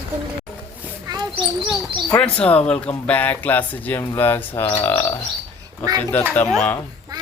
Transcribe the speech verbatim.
friends welcome back class GM blogs మా పెద్దత్తమ్మ